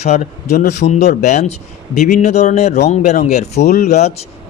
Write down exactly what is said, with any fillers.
বসার জন্য সুন্দর বেঞ্চ, বিভিন্ন ধরনের রং বেরঙের ফুল গাছ,